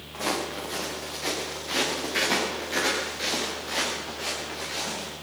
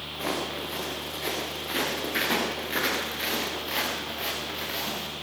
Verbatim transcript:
(no speech)